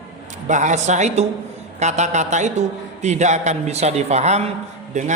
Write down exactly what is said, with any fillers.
bahasa itu, kata-kata itu tidak akan bisa difaham dengan